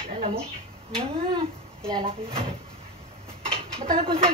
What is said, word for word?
Alam mo? Hmm. Kilala ko. Matagal ko siya